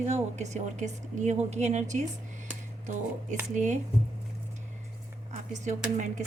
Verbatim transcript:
और किसी और के लिए होगी एनर्जीज़, तो इसलिए आप इसे ओपन माइंड के